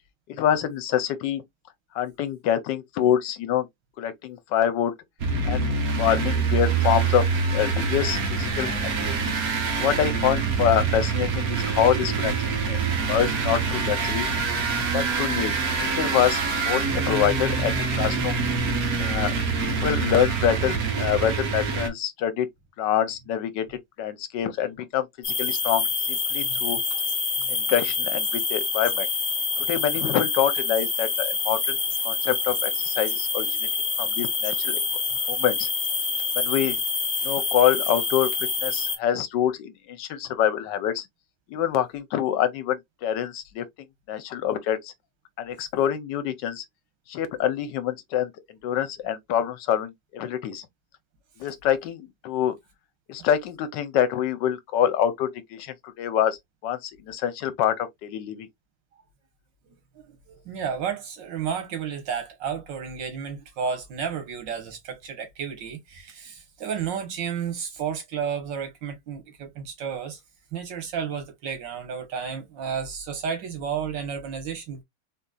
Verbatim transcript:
It was a necessity, hunting, gathering fruits, you know, collecting firewood, and farming were forms of uh, rigorous physical activity. What I found uh, fascinating is how this connection emerged not through luxury but through need. Nature was both a provider and a classroom. Uh, people learned weather, uh, weather patterns, studied plants, navigated landscapes, and become physically strong simply through interaction and with the environment. Today, many people don't realize that the modern concept of exercise originated from these natural equ- movements. When we you know call outdoor fitness has roots in ancient survival habits, even walking through uneven terrains, lifting natural objects, and exploring new regions shaped early human strength, endurance, and problem-solving abilities. This striking to it's striking to think that we will call outdoor recreation today was once an essential part of daily living. Yeah, what's remarkable is that outdoor engagement was never viewed as a structured activity. There were no gyms, sports clubs, or equipment, equipment stores. Nature itself was the playground. Over time, as societies evolved and urbanization